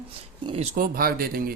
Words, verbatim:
इसको भाग दे देंगे।